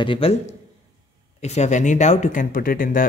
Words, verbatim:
variable. If you have any doubt, you can put it in the